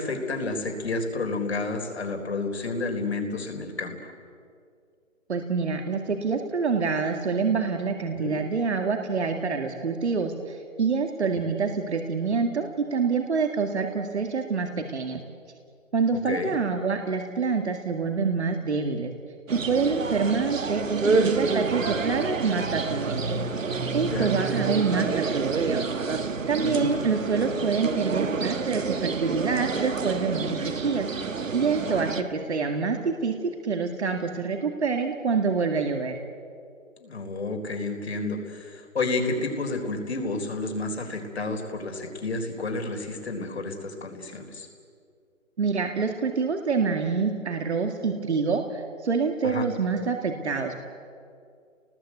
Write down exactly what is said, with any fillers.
Afectan las sequías prolongadas a la producción de alimentos en el campo? Pues mira, las sequías prolongadas suelen bajar la cantidad de agua que hay para los cultivos y esto limita su crecimiento y también puede causar cosechas más pequeñas. Cuando Ok. falta agua, las plantas se vuelven más débiles y pueden enfermarse o sufrir ataques de plagas más fácilmente. Esto baja aún más la producción. También los suelos pueden perder parte de su fertilidad después de muchas sequías, y esto hace que sea más difícil que los campos se recuperen cuando vuelve a llover. Ok, entiendo. Oye, ¿y qué tipos de cultivos son los más afectados por las sequías y cuáles resisten mejor estas condiciones? Mira, los cultivos de maíz, arroz y trigo suelen ser Ajá. los más afectados